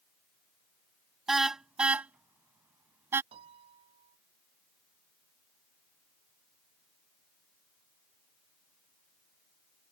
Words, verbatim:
(no speech)